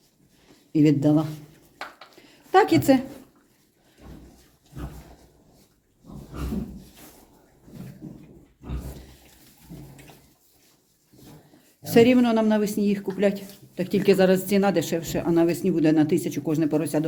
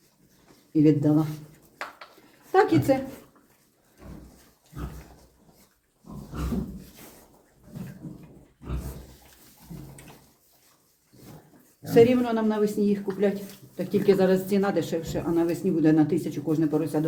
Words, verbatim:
і віддала. Так і це. Все рівно нам навесні їх куплять. Так тільки зараз ціна дешевше, а навесні буде на тисячу кожне порося.